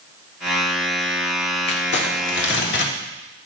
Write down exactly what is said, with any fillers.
(no speech)